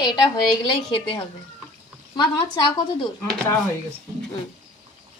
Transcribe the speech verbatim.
এটা হয়ে গেলেই খেতে হবে। মা তোমার চা কত দূর? আমার চা হয়ে গেছে।